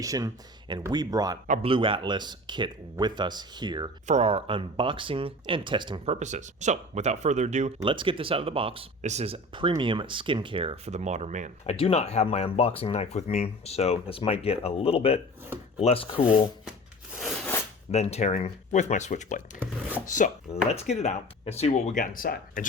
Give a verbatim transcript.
and we brought our Blue Atlas kit with us here for our unboxing and testing purposes. So without further ado, let's get this out of the box. This is premium skincare for the modern man. I do not have my unboxing knife with me, so this might get a little bit less cool than tearing with my Switchblade. So let's get it out and see what we got inside. And